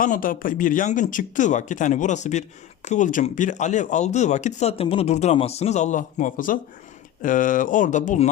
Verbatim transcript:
Panoda bir yangın çıktığı vakit, hani burası bir kıvılcım, bir alev aldığı vakit zaten bunu durduramazsınız. Allah muhafaza. Ee, orada bulunan